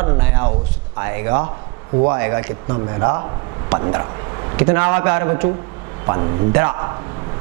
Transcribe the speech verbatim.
नया औसत आएगा वो आएगा कितना मेरा पंद्रह। कितना आवा प्यारे बच्चों? पंद्रह।